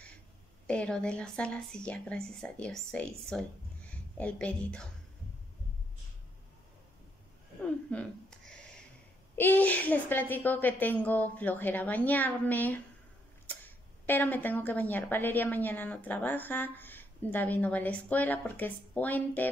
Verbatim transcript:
Pero de la sala sí ya, gracias a Dios, se hizo el, el pedido. Uh-huh. Y les platico que tengo flojera bañarme, pero me tengo que bañar. Valeria mañana no trabaja, David no va a la escuela porque es puente.